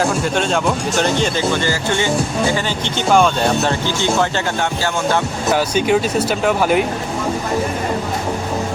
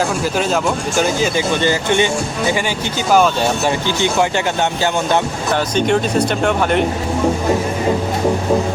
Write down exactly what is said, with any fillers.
এখন ভেতরে যাব, ভেতরে গিয়ে দেখবো যে অ্যাকচুয়ালি এখানে কি কি পাওয়া যায়, আপনার কি কি কয় টাকা দাম, কেমন দাম। সিকিউরিটি সিস্টেমটাও ভালোই।